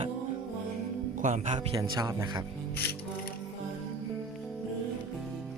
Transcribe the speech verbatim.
ความภาคเพียรชอบนะครับ